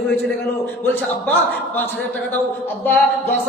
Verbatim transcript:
হয়ে চলে গেল, বলছে আব্বা পাঁচ হাজার টাকা দাও, আব্বা দশ